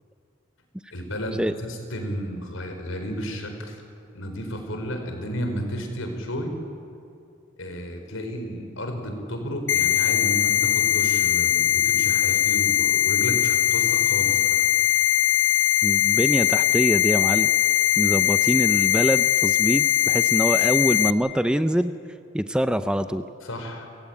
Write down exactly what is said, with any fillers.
البلد شيء سيستم غ غريب الشكل، نضيفة فُلّة، الدنيا أمّا تشتي يا بشوي آآ تلاقي الأرض بتبرُق، يعني عادي ممكن تاخُد دُش م وتمشي حافي و ورجلك مش هتتوسّخ خالص على فكرة. بنية تحتية دي يا معلم، مضبّطين البلد تضبيط بحيث إن هو أول ما المطر ينزل يتصرّف على طول. صح.